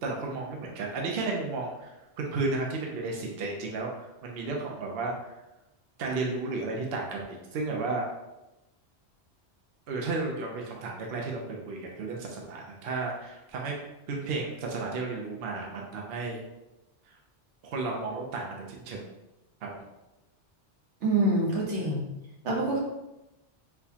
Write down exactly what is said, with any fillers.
แต่ละคนมองไม่เหมือนกันอันนี้แค่ในมุมมองพื้นๆนะครับที่เป็นเบสิกแต่จริงๆแล้วมันมีเรื่องของแบบว่าการเรียนรู้หรืออะไรที่ต่างกันอีกซึ่งแบบว่าเออถ้าเราย้อนไปคำถามแรกๆที่เราเคยคุยกันคือเรื่องศาสนาถ้าทำให้พื้นเพลงศาสนาที่เราเรียนรู้มามันทำให้คนเรามองโลกต่างกันโดยสิ้นเชิงครับอืมก็จริงแล้วมันก็